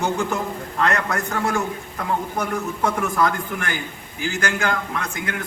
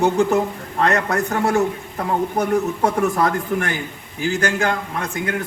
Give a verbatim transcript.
బొగ్గుతో ఆయా పరిశ్రమలు తమ ఉత్పత్తులు ఉత్పత్తులు సాధిస్తున్నాయి. ఈ విధంగా మన సింగరేణి